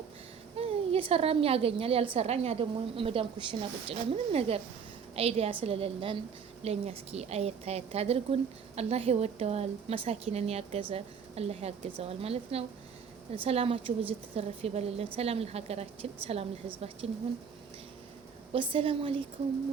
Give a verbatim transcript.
እየሰራም ያገኛል፣ ያልሰራኛ ደግሞ መዳም ኩሽና ቁጭ ነው ምንም ነገር አይዲያ ስለሌለን ለኛ እስኪ አየት አየት አድርጉን። አላህ ይወደዋል፣ መሳኪንን ያገዘ አላህ ያገዘዋል ማለት ነው። ሰላማችሁ ብዙ ተተረፍ ይበልልን። ሰላም ለሀገራችን፣ ሰላም ለህዝባችን ይሁን። ወሰላሙ አለይኩም